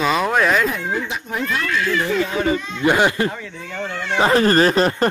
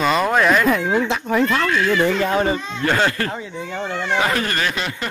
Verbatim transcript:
Ngộ quá vậy. Muốn tắt phải tháo gì điện vào được. Tháo gì điện vào được anh ơi.